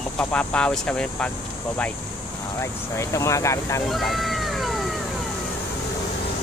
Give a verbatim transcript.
magpapapawis kami pag babike. Alright, so ito mga gamit namin bike.